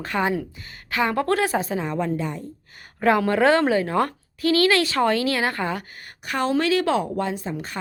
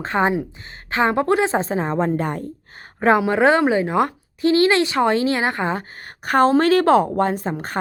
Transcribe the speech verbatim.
คัญทางพระพุทธศาสนาวันใดเรามาเริ่มเลยเนาะทีนี้ในช้อยเนี่ยนะคะเขาไม่ได้บอกวันสำคัญ